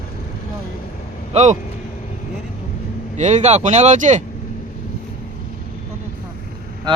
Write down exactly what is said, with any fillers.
हो येईल का कोण्या गावचे